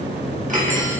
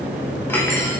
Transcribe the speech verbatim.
(no speech)